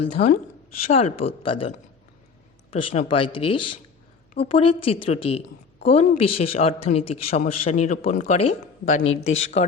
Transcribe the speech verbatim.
মূলধন স্বল্প উৎপাদন। প্রশ্ন পঁয়ত্রিশ, উপরের চিত্রটি কোন বিশেষ অর্থনৈতিক সমস্যা নিরূপণ করে বা নির্দেশ করে?